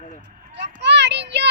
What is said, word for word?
Joko, Dinjo.